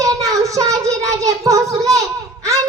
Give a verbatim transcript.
नाव Shahajiraje Bhosale